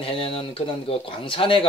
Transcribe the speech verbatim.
해내는 그런 그 광산에